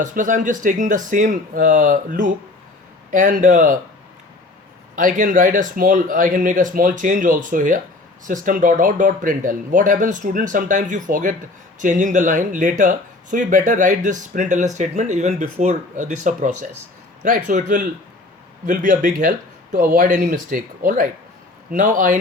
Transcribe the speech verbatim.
Plus I am just taking the same uh, loop and uh, I can write a small, I can make a small change also here. System.out.println. What happens, students, sometimes you forget changing the line later, so you better write this println statement even before uh, this uh, process, right? So it will will be a big help to avoid any mistake. All right, now I